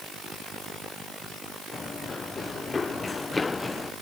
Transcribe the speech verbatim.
(no speech)